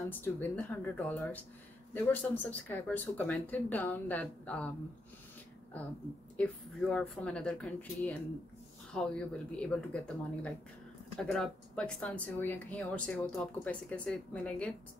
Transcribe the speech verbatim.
to win the one hundred dollars. There were some subscribers who commented down that um, um, if you are from another country and how you will be able to get the money, like अगर आप पाकिस्तान से हो या कहीं और से हो तो आपको पैसे कैसे मिलेंगे.